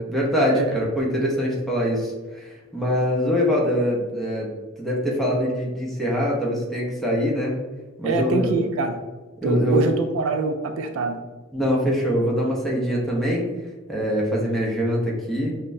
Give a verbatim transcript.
Verdade, cara. Pô, interessante tu falar isso. Mas, ô Evaldo, é, é, tu deve ter falado aí de, de encerrar, talvez você tenha que sair, né? Mas É, eu, tem que ir, cara. eu, Eu, hoje eu eu- tô com o horário apertado. não, fechou. Eu vou dar uma saidinha também, é, fazer minha janta aqui.